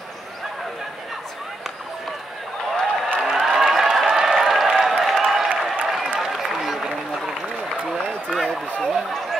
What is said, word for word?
Gracias.